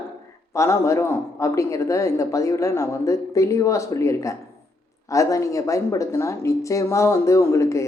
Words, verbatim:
பணம் வரும் அப்படிங்கிறத இந்த பதிவில் நான் வந்து தெளிவாக சொல்லியிருக்கேன். அதை நீங்கள் பயன்படுத்தினா நிச்சயமாக வந்து உங்களுக்கு